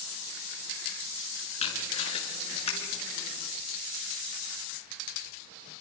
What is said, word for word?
(no speech)